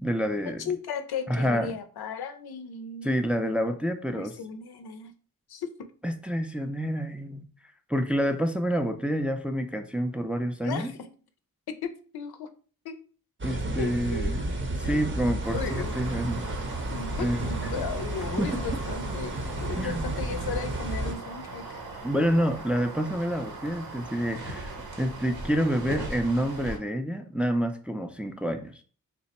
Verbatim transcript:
de la La de chica que ajá, quería para mí. sí, la de la botella, pero s Traicionera. es traicionera, y porque la de Pásame la botella ya fue mi canción por varios años. Este, sí, como por Ay, siete años, sí. Uy, es bastante, es bastante, y es hora de comer, ¿no? Bueno, no, la de Pásame la botella es así de, este, quiero beber en nombre de ella, nada más como cinco años.